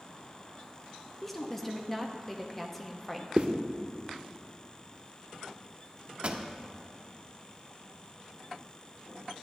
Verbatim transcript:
Please don't, Mister McNutt, pleaded Patsy in fright.